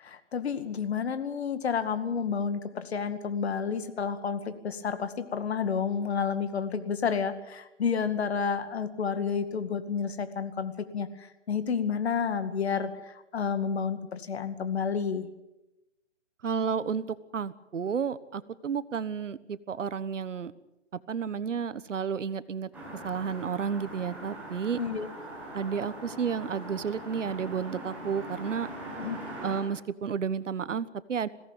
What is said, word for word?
Tapi gimana nih cara kamu membangun kepercayaan kembali setelah konflik besar? Pasti pernah dong mengalami konflik besar ya, di antara, eee, keluarga itu buat menyelesaikan konfliknya. Nah itu gimana biar, eee, membangun kepercayaan kembali? Kalau untuk aku, aku tuh bukan tipe orang yang, apa namanya, selalu ingat-ingat kesalahan orang gitu ya, tapi Iya. adik aku sih yang agak sulit nih, adik bontot aku. Karena, eee, meskipun udah minta maaf, tapi ad